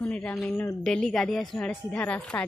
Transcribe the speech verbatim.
నేను డైలీ गाड़ी आस सीधा रास्ता